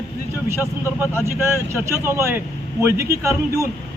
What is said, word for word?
विषयासंदर्भात आजी काय चर्चा चालू आहे वैद्यकीय कारण देऊन